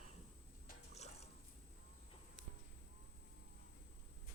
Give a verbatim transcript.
(no speech)